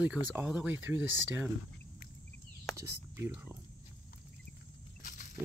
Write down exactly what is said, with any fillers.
It goes all the way through the stem. Just beautiful.